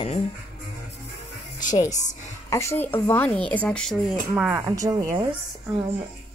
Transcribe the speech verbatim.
Chase. Actually, Vani is actually my Julia's. Um,